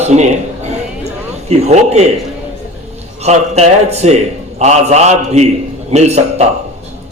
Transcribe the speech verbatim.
सुनिए कि होके हर कैद से आजाद भी मिल सकता हूं।